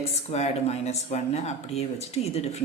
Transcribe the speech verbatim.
x squared minus one அப்படியே வச்சுட்டு இது differentiate